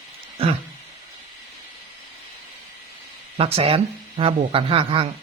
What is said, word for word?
หลักแสนนะบวกกันห้าครั้ง